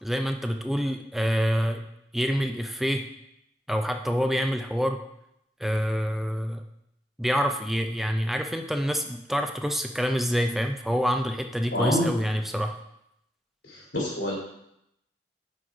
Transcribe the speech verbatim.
زي ما أنت بتقول آه يرمي الإفيه، أو حتى هو بيعمل حوار آه بيعرف ي- يعني عارف أنت الناس بتعرف ترص الكلام إزاي، فاهم؟ فهو عنده الحتة دي كويس اه، أوي يعني بصراحة. بص هو